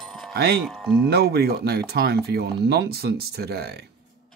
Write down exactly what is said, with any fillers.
Ain't nobody got no time for your nonsense today.